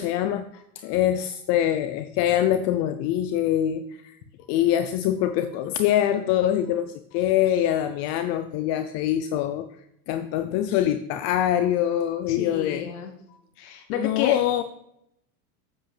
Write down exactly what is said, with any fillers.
se llama, este, que ahí anda como D J y hace sus propios conciertos y que no sé qué, y a Damiano que ya se hizo cantante en solitario, y yo Sí. de, Verdad que no,